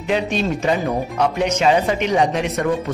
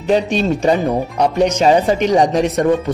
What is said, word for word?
विद्यार्थी मित्रांनो, आपल्या शाळेसाठी लागणारे सर्व